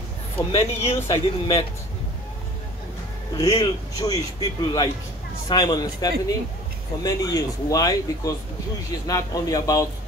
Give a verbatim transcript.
For many years, I didn't met real Jewish people like Simon and Stephanie. For many years. Why? Because Jewish is not only about